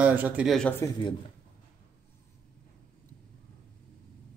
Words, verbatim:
já teria já fervido.